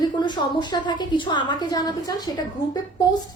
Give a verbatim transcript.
যদি কোনো সমস্যা থাকে, কিছু আমাকে জানাতে চান, সেটা গ্রুপে পোস্ট